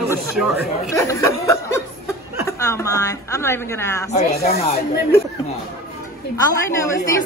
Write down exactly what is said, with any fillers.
A shark. Oh my, I'm not even gonna ask. Oh yeah, they're not. No. All I know is these